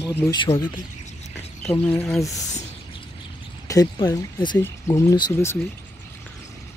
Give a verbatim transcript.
बहुत बहुत स्वागत है। तो मैं आज खेत पाया हूँ ऐसे ही घूमने सुबह सुबह।